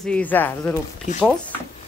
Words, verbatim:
These uh, little peoples.